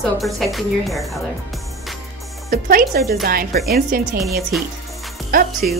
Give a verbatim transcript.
so protecting your hair color. The plates are designed for instantaneous heat, up to